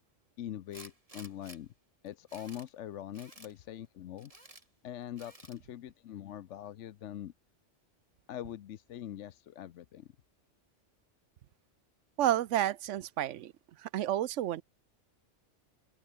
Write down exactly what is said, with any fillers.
innovate, and learn. It's almost ironic by saying no, I end up contributing more value than I would be saying yes to everything. Well, that's inspiring. I also want